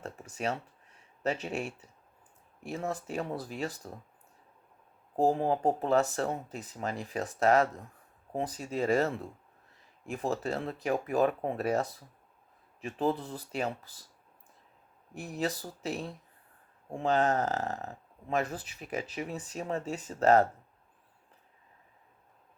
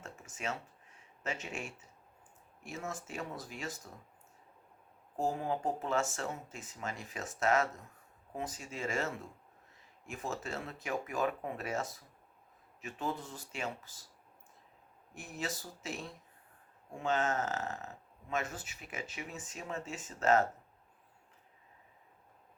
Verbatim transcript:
por cento da direita. E nós temos visto como a população tem se manifestado considerando e votando que é o pior congresso de todos os tempos. E isso tem uma, uma justificativa em cima desse dado.